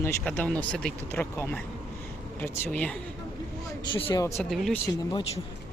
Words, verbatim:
Ночка давно сидить тут роками, працює. Щось я оце дивлюсь і не бачу